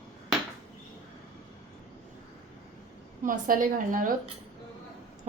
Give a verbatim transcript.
मसाले घालणार आहोत.